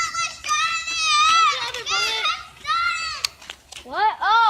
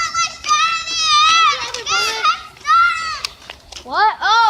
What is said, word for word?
What? Oh!